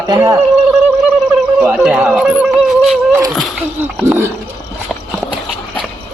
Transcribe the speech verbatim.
Teha. Kuat teha.